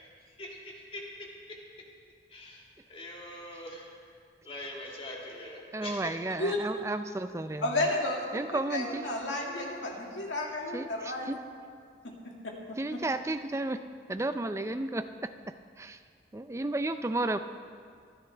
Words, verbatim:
Oh my god, I'm, I'm so sorry. Em comment chứ. Chị chị chị đi chat đi kita. Ador malah kan ko. In by you tomorrow.